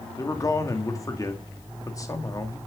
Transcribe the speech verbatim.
They were gone and would forget, but somehow